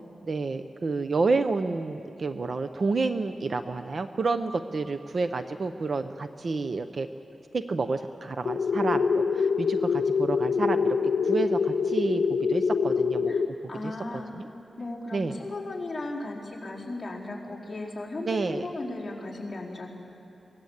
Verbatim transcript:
네. 그 여행 온 이게 뭐라 그래 동행이라고 하나요? 그런 것들을 구해 가지고 그런 같이 이렇게 스테이크 먹을 사 가러 갈 사람 뭐 뮤지컬 같이 보러 갈 사람 이렇게 구해서 같이 보기도 했었거든요. 먹고 보기도 했었거든요. 아. 뭐 그럼 네. 친구분이랑 같이 가신 게 아니라 거기에서 현지 네. 친구분들이랑 가신 게 아니라